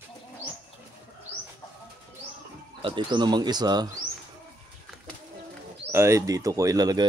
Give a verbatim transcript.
At ito namang isa ay dito ko ilalagay.